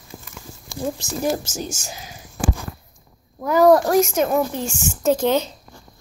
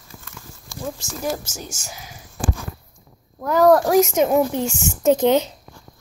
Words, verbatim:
Whoopsie dipsies. Well, at least it won't be sticky.